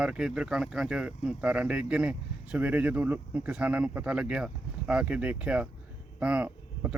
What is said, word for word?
ਮਾਰ ਕੇ ਇੱਧਰ ਕਣਕਾਂ 'ਚ ਤਾਰਾਂ ਡਿੱਗ ਗਏ ਨੇ। ਸਵੇਰੇ ਜਦੋਂ ਕਿਸਾਨਾਂ ਨੂੰ ਪਤਾ ਲੱਗਿਆ, ਆ ਕੇ ਦੇਖਿਆ ਤਾਂ